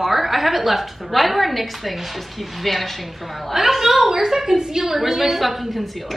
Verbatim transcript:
Are? I haven't left the room. Why do our NYX things just keep vanishing from our lives? I don't know. Where's that concealer? Where's man? my fucking concealer?